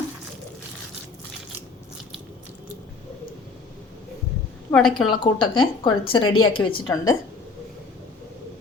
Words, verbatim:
വടയ്ക്കുള്ള കൂട്ടൊക്കെ കുഴച്ച് റെഡിയാക്കി വെച്ചിട്ടുണ്ട്.